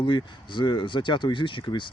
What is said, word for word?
Були з затятого язичниками